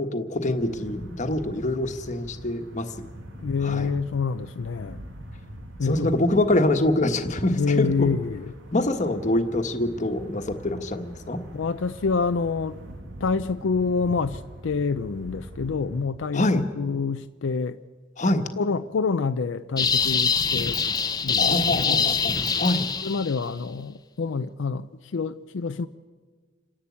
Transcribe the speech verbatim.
と古典劇だろうといろいろ出演してます。えーはい、そうなんですね。すみません、なんか僕ばっかり話多くなっちゃったんですけれども、えー、マサさんはどういったお仕事をなさってらっしゃるんですか？私はあの退職をまあしてるんですけど、もう退職して、はいはい、コロ、コロナで退職してるんですけど、はい、それまではあの主にあの広、広島